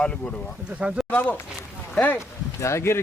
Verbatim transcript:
బాబు జాగిరి